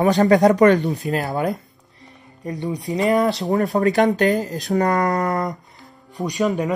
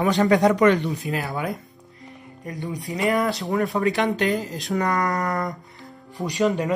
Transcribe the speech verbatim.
Vamos a empezar por el Dulcinea, ¿vale? El Dulcinea, según el fabricante, es una fusión de